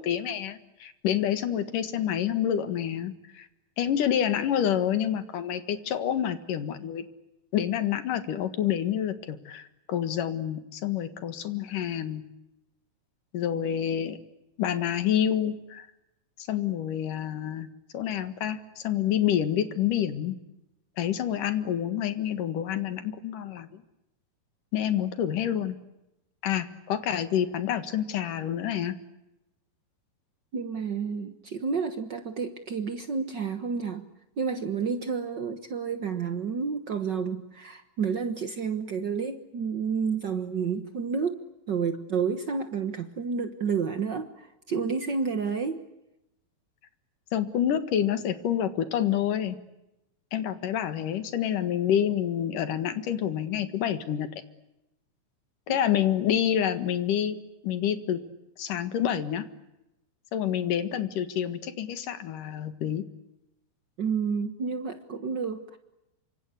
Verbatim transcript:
tí mẹ. Đến đấy xong rồi thuê xe máy hâm lượm mẹ. Em cũng chưa đi Đà Nẵng bao giờ, nhưng mà có mấy cái chỗ mà kiểu mọi người đến Đà Nẵng là kiểu auto đến, như là kiểu cầu Rồng, xong rồi cầu sông Hàn, rồi Bà Nà Hills, xong rồi à, chỗ nào ta, xong rồi đi biển, đi tắm biển đấy, xong rồi ăn uống ấy, nghe đồn đồ ăn Đà Nẵng cũng ngon lắm nên em muốn thử hết luôn. À có cả gì bán đảo Sơn Trà rồi nữa này. Nhưng mà chị không biết là chúng ta có thể kịp đi Sơn Trà không nhở? Nhưng mà chị muốn đi chơi chơi và ngắm cầu Rồng. Mấy lần chị xem cái clip ừm, rồng phun nước rồi tối xong lại còn cả phun lửa lửa nữa. Chị muốn đi xem cái đấy. Dòng phun nước thì nó sẽ phun vào cuối tuần thôi, em đọc thấy bảo thế, cho nên là mình đi, mình ở Đà Nẵng tranh thủ mấy ngày thứ bảy chủ nhật đấy. Thế là mình đi là mình đi mình đi từ sáng thứ bảy nhá, xong rồi mình đến tầm chiều chiều mình check in khách sạn là hợp lý. Ừm, như vậy cũng được.